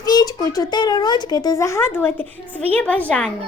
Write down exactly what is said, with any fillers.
свічку чотири рочки та загадувати своє бажання.